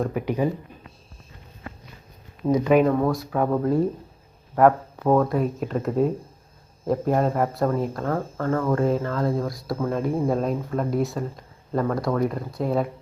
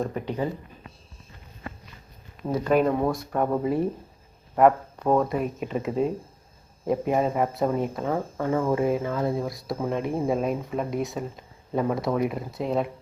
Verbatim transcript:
ஒரு பெட்டிகள். இந்த ட்ரெயினை மோஸ்ட் ப்ராபப்ளி வேப் ஃபோர் தான் இயக்கிட்டு இருக்குது. எப்பயாவது வேப் செவன் இயக்கலாம். ஆனால் ஒரு நாலஞ்சு வருஷத்துக்கு முன்னாடி இந்த லைன் ஃபுல்லாக டீசலில் மட்டும் தான் ஓடிட்டு இருந்துச்சு. எலக்ட்